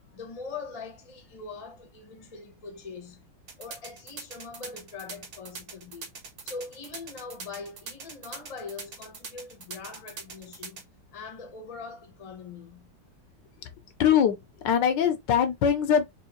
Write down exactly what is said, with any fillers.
the more likely you are to eventually purchase or at least remember the product positively. So even now, by even non-buyers contribute to brand recognition and the overall economy. True. And I guess that brings up